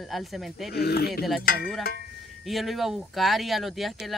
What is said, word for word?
al cementerio de, de la Echadura. Y yo lo iba a buscar y a los días que la